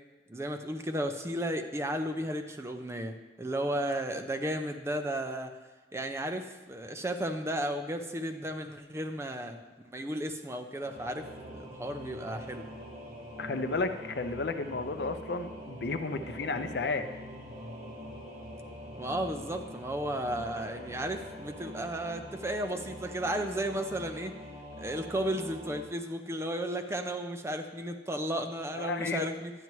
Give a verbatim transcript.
زي ما تقول كده وسيلة يعلوا بيها ريتش الأغنية، اللي هو ده جامد، ده ده يعني عارف، شتم ده أو جاب سيرة ده من غير ما ما يقول اسمه أو كده، فعارف الحوار بيبقى حلو. خلي بالك خلي بالك الموضوع ده اصلا بيبقوا متفقين عليه ساعات. ما اه بالظبط، ما هو يعني عارف بتبقى اتفاقية بسيطة كده، عارف زي مثلا ايه الكابلز بتوع الفيسبوك اللي هو يقول لك انا ومش عارف مين اتطلقنا، انا ومش ايوه، عارف مين.